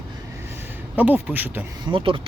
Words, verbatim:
Або впишете мотор